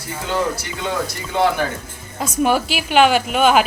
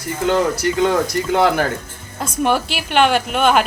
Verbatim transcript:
చీకులో చీకులో చీకులో అన్నాడు. ఆ స్మోకీ ఫ్లవర్లో